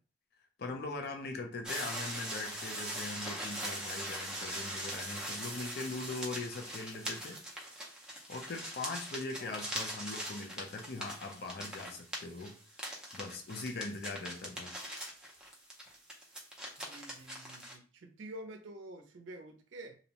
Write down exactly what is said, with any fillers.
पर हम लोग आराम नहीं करते थे, आंगन में बैठ के जैसे हम लोग तीन चार भाई बहन कजिन वगैरह हैं, सब लोग मिलके लूडो और ये सब खेल लेते थे। और फिर पाँच बजे के आसपास हम लोग को मिलता था कि हाँ आप बाहर जा सकते हो, बस उसी का इंतजार रहता था। छुट्टियों में तो सुबह उठ के